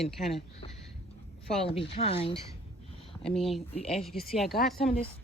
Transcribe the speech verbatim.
and kind of falling behind. I mean, as you can see, I got some of this